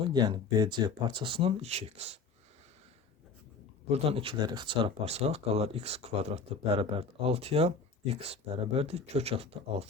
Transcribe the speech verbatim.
Yəni B C parçasının iki x. Buradan ikiləri ixtisar aparsaq, qalar x kvadratda bərabərdir altıya, x bərabərdir kök altı altı.